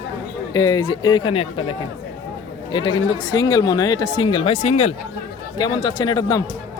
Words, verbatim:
এই যে এখানে একটা দেখেন, এটা কিন্তু সিঙ্গেল মনে হয়, এটা সিঙ্গেল ভাই, সিঙ্গেল কেমন চাচ্ছেন এটার দাম?